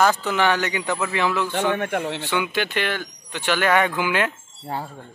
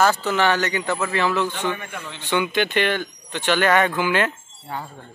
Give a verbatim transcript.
आज तो ना, लेकिन तब पर भी हम लोग सुन, सुनते थे तो चले आए घूमने।